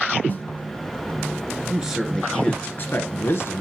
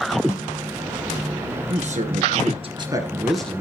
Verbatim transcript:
You certainly can't expect wisdom